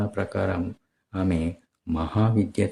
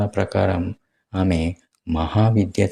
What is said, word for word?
ప్రకారం ఆమె మహావిద్య